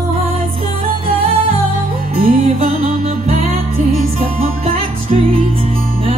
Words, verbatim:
Even on the bad days, got my back streets.